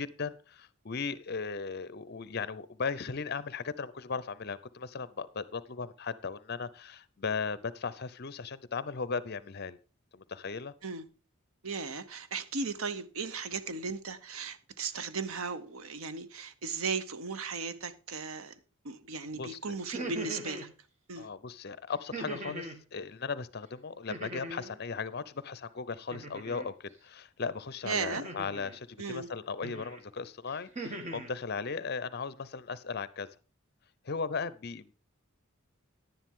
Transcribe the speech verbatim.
جدًا و آآ ويعني وبقى يخلّيني أعمل حاجات أنا ما كنتش باعرف أعملها، كنت مثلًا ب ب باطلبها من حد أو إن أنا ب بادفع فيها فلوس عشان تتعمل، هو بقى بيعملها لي، أنتِ متخيّلة؟ إمم. ياه! احكِ لي طيب إيه الحاجات اللي أنت بتستخدمها ويعني إزاي في أمور حياتك آه، م يعني بيكون بُصّي مفيد بالنسبة لك؟ إمم. آه، بُصّي أبسط حاجة خالص آآ اللي أنا باستخدمه لمّا آجي أبحث عن أي حاجة، ما اقعدش بابحث عن جوجل خالص أو ياهو أو كده، لأ باخش على ياه! على ChatGPT إمم. مثلًا أو أي برامج ذكاء اصطناعي، واقوم داخل عليه آآ أنا عاوز مثلًا أسأل عن كذا، هو بقى بي